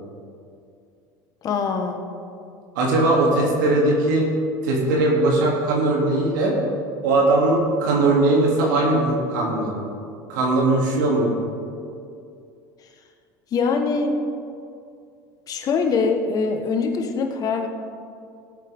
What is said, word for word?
Acaba o testeredeki testereye bulaşan kan örneğiyle o adamın kan örneği mesela aynı grup kan mı? Kanları uyuşuyor mu? Yani şöyle, e, öncelikle şuna karar